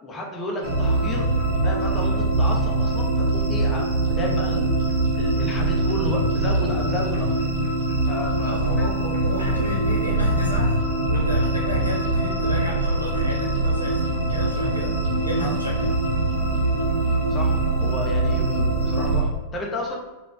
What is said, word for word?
وحد بيقول لك التحقير فاهم انت ممكن تتعصب اصلا فتقوم ايه عارف جايب بقى الحديد كله بقى مزود مزود واحد من الاثنين يا اما هتزعل وانت محتاج بقى كده تبتدي تراجع خبرات حياتك كده وساعتها كده شويه كده يا اما هتشكل صح هو يعني بصراحه صح. طب انت اصلا